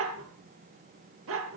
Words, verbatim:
(no speech)